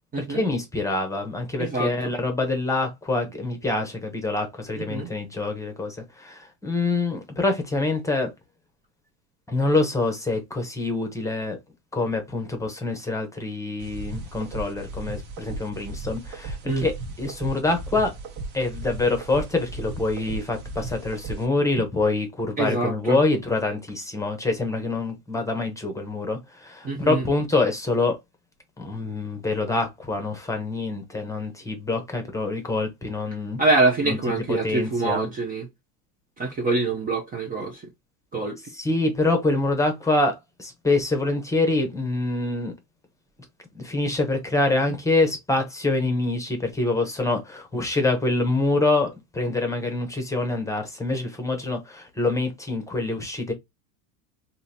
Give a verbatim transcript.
Perché mi Mhm. ispirava? Anche perché la Esatto. roba dell'acqua, che mi piace, capito? L'acqua solitamente Mhm. nei giochi, le cose. Mm, però effettivamente non lo so se è così utile come appunto possono essere altri controller, come per esempio un Brimstone. Mm. Perché il suo muro d'acqua è davvero forte perché lo puoi far passare attraverso i muri, lo puoi curvare come Esatto. vuoi e dura tantissimo. Cioè sembra che non vada mai giù quel muro. Però Mhm. appunto è solo un velo d'acqua, non fa niente, non ti blocca i, pro- i colpi, non, Vabbè, alla fine è non come ti anche gli altri depotenzia. fumogeni. Anche quelli non bloccano i cosi. Colpi. Sì, però quel muro d'acqua spesso e volentieri mh, finisce per creare anche spazio ai nemici, perché tipo possono uscire da quel muro, prendere magari un'uccisione e andarsene. Invece il fumogeno lo metti in quelle uscite